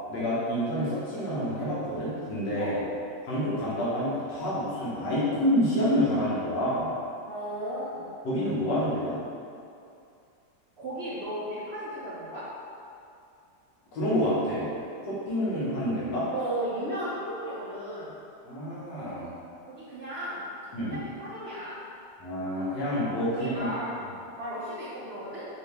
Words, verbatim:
내가 인터넷 서칭을 한번 해봤거든. 근데 방송 간다고 하니까 다 무슨 아이콘 시험을 말하는 거야. 어. 거기는 뭐 하는 거야? 거기 너 백화점 찾아본 거야? 그런 거 같아. 쇼핑하는 데인가? 어, 유명한 쇼핑이거든. 아. 거기 그냥 그냥 백화점이야. 아, 그냥 뭐 그냥.